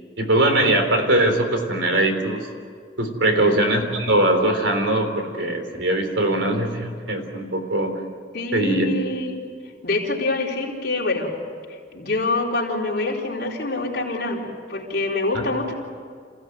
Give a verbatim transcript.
Y pues bueno, y aparte de eso, pues tener ahí tus, tus precauciones cuando vas bajando, porque sí he visto algunas lesiones un poco feillas. Sí, de hecho te iba a decir que, bueno, yo cuando me voy al gimnasio me voy caminando, porque me gusta Ah, mucho.